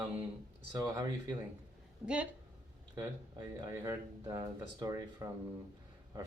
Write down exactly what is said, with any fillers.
Um, so how are you feeling? Good. Good. I, I heard uh, the story from our